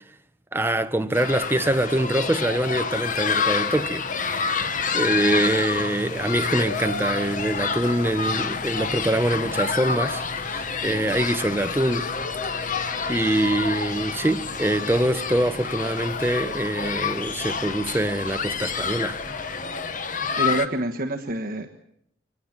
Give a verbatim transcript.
a comprar las piezas de atún rojo y se las llevan directamente al mercado de Tokio. Eh, a mí es que me encanta el, el atún, el, el, lo preparamos de muchas formas, eh, hay guisos de atún y sí, eh, todo esto afortunadamente eh, se produce en la costa española. Y ahora que mencionas eh,